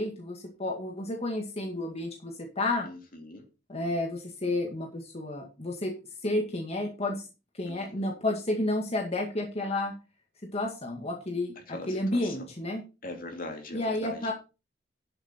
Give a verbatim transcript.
Você, pode, você conhecendo o ambiente que você tá, Uhum. é, você ser uma pessoa, você ser quem é, pode, quem é, não, pode ser que não se adeque àquela situação, ou aquele, Aquela aquele situação. ambiente, né? É verdade, é E aí verdade.